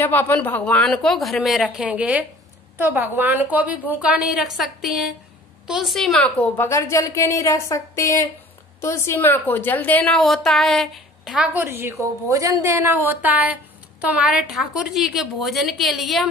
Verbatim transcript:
जब अपन भगवान को घर में रखेंगे तो भगवान को भी भूखा नहीं रख सकती हैं। तुलसी माँ को बगैर जल के नहीं रख सकती हैं। तुलसी माँ को जल देना होता है, ठाकुर जी को भोजन देना होता है। तो हमारे ठाकुर जी के भोजन के लिए हम